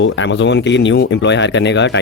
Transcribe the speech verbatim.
तो अमेज़ॉन के लिए न्यू एम्प्लॉय हायर करने का